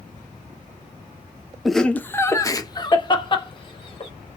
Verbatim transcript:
(no speech)